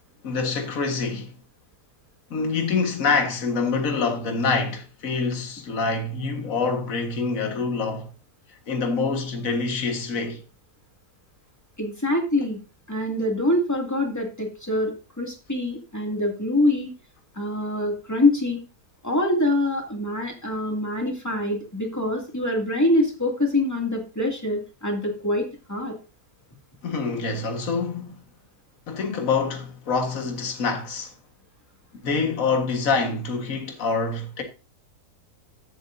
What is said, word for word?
The secrecy. Mm, Eating snacks in the middle of the night feels like you are breaking a rule of in the most delicious way. Exactly. And uh, don't forget the texture, crispy and the gluey, uh, crunchy, all the ma- uh, magnified because your brain is focusing on the pleasure at the quiet heart. Mhm, yes, also I think about processed snacks. They are designed to hit our taste